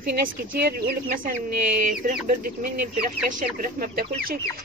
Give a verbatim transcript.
في ناس كتير يقولك مثلا الفراخ بردت مني، الفراخ كشه، الفراخ ما بتاكلش.